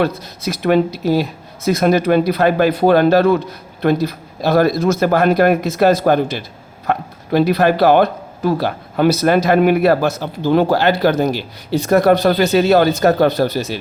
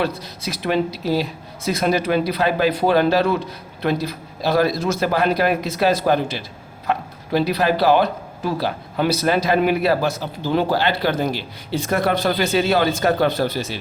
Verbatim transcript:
Six hundred twenty five by four under root twenty, अगर root से बाहर निकलेंगे किसका स्क्वायर रूटेड, ट्वेंटी फाइव का और टू का, हमें स्लैंट हेड मिल गया, बस अब दोनों को ऐड कर देंगे, इसका कर्व सरफेस एरिया और इसका कर्व सरफेस एरिया।